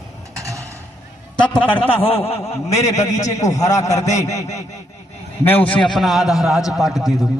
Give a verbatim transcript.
तप करता हो मेरे बगीचे को हरा कर दे, मैं उसे अपना आधा राजपाट दे दूं।